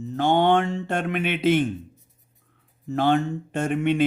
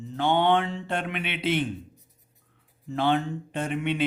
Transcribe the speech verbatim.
non terminating non terminating